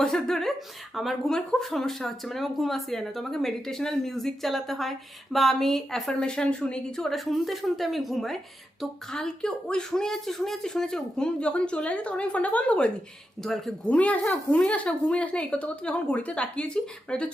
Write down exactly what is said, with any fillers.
বছর ধরে আমার ঘুমের খুব সমস্যা হচ্ছে, মানে আমার ঘুম আসে যায় না। তো আমাকে মেডিটেশনাল মিউজিক চালাতে হয় বা আমি অ্যাফার্মেশন শুনি কিছু, ওটা শুনতে শুনতে আমি ঘুমাই। তো কালকে ওই শুনে যাচ্ছি শুনে যাচ্ছি শুনে যাচ্ছি ঘুম যখন চলে আসে তখন আমি ফোনটা বন্ধ করে দিই, কিন্তু কালকে ঘুমিয়ে আসে না ঘুমিয়ে আসে না ঘুমিয়ে আসে না এই কথা করতে যখন ঘড়িতে তাকিয়েছি মানে